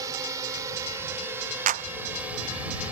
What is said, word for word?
(no speech)